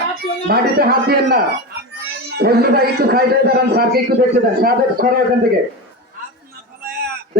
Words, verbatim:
মাটিতে হাত দিয়েন না। ফজলু ভাই একটু সাইডে দাঁড়ান, স্যারকে একটু দেখতে দেন। সাদেক সরো এখান থেকে।